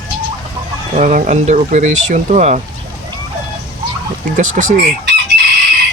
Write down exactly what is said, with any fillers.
Parang under operation to ah. Matigas kasi eh.